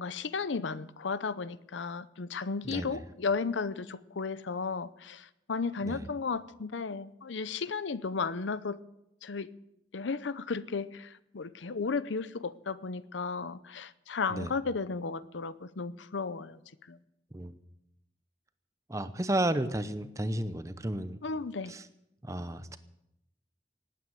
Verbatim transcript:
아 시간이 많고 하다 보니까 좀 장기로 네네. 여행 가기도 좋고 해서 많이 네. 다녔던 것 같은데 어 이제 시간이 너무 안 나서 저희 이제 회사가 그렇게 뭐 이렇게 오래 비울 수가 없다 보니까 잘 안 네. 가게 되는 것 같더라고요. 그래서 너무 부러워요 지금. 음. 아 회사를 다시 다니시는 거네요. 그러면 음 네. 아